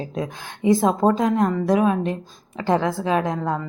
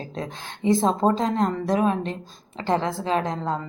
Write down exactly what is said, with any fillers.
ఈ సపోటాని అందరూ అండి టెర్రస్ గార్డెన్లో